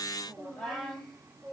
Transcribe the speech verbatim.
(no speech)